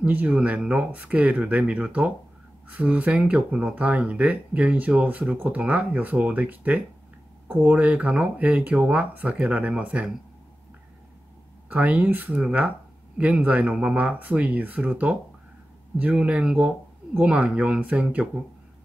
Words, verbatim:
にじゅうねんのスケールで見ると、数千極の単位で減少することが予想できて、高齢化の影響は避けられません。会員数が現在のまま推移すると、じゅうねんごごまんよんせんきょく、